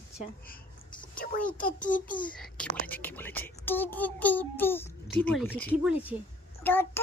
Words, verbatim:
আচ্ছা কি বলেছে দিদি কি বলেছে কি বলেছে দিদি দিদি কি বলেছে কি বলেছে